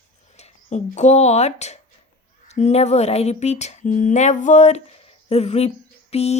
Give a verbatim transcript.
God never, I repeat, never repeat